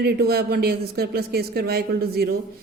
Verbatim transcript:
into y upon dx square plus k square y equal to zero.